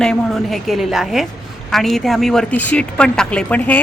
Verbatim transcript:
नाही म्हणून हे केलेलं आहे. आणि इथे आम्ही वरती शीट पण टाकले, पण हे